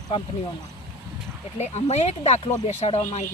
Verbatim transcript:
કંપનીઓના. એટલે અમે એક દાખલો બેસાડવા માંગીએ